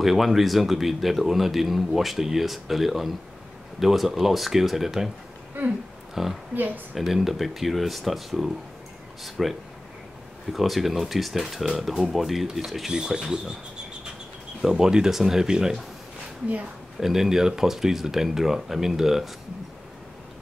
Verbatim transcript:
Okay, one reason could be that the owner didn't wash the ears earlier on. There was a lot of scales at that time. Mm. Huh? Yes. And then the bacteria starts to spread. Because you can notice that uh, the whole body is actually quite good. Huh? The body doesn't have it, right? Yeah. And then the other possibility is the dandruff. I mean the